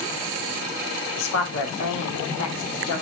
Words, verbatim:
Swap their plane to the next junction.